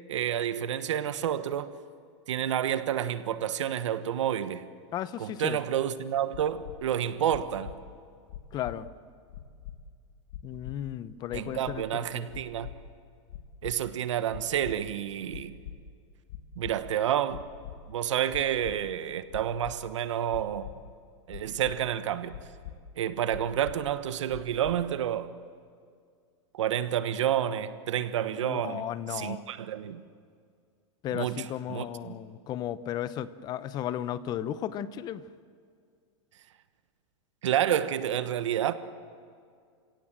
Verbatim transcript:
eh, a diferencia de nosotros, tienen abiertas las importaciones de automóviles. Ah, eso sí. Ustedes no producen autos, los importan. Claro. Mm, por ahí en cambio, en Argentina, eso tiene aranceles y... Mira, te va, vos sabés que estamos más o menos eh, cerca en el cambio. Eh, para comprarte un auto cero kilómetros, cuarenta millones, treinta millones, no, no. cincuenta millones. Pero mucho, así como, mucho. como, pero eso, eso vale un auto de lujo acá en Chile. Claro, es que en realidad